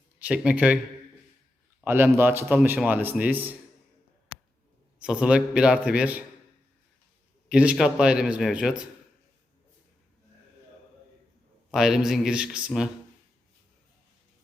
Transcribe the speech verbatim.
Çekmeköy, Alemdağ, Çatalmeşe mahallesindeyiz. Satılık bir artı bir. Giriş kat dairemiz mevcut. Dairemizin giriş kısmı